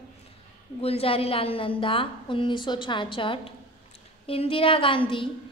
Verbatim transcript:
गुलजारीलाल नंदा उन्नीस सौ छियासठ, इंदिरा गांधी